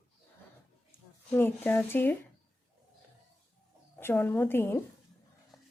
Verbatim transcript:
নেতাজির জন্মদিন